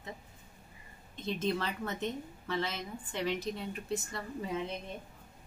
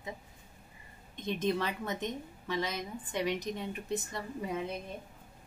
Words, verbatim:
तर ही डी मार्टमध्ये मला आहे ना सेवन्टी नाईन रुपीजला मिळालेली आहे.